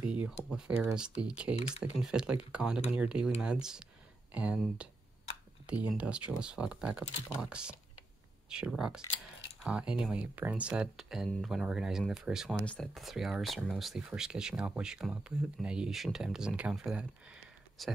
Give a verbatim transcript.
the whole affair is the case that can fit like a condom in your daily meds, and the industrial as fuck back of the box. Shit rocks. Uh, anyway, Bryn said, and when organizing the first ones, that the three hours are mostly for sketching out what you come up with, and ideation time doesn't count for that.